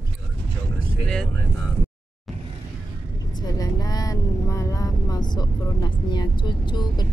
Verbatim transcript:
Perjalanan malam masuk Perunasnya cucu